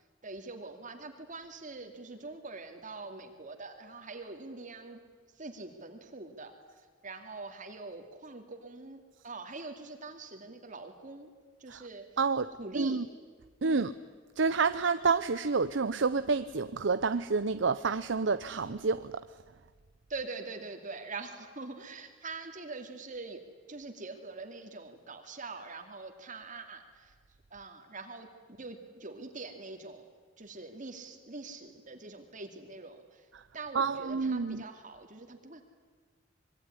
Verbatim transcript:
的一些文化，它不光是就是中国人到美国的，然后还有印第安自己本土的，然后还有矿工哦，还有就是当时的那个劳工，就是哦苦力，嗯。嗯就是他，他当时是有这种社会背景和当时的那个发生的场景的。对对对对对，然后他这个就是就是结合了那种搞笑，然后他啊，嗯，然后又有一点那种就是历史历史的这种背景内容，但我觉得他比较好，就是他不会